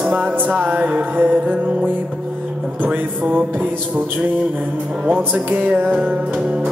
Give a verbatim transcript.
my tired head and weep and pray for peaceful dreaming once again.